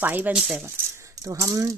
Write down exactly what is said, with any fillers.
Five and seven. तो हम